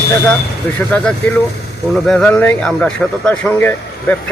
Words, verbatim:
টাকা দুশো টাকা কিলো, কোনো ভেজাল নেই। আমরা সততার সঙ্গে ব্যবসা